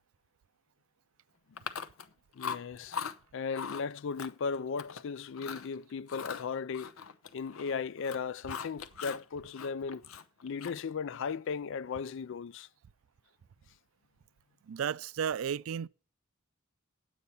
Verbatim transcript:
Yes. And let's go deeper. What skills will give people authority in A I era? Something that puts them in leadership and high paying advisory roles. That's the eighteenth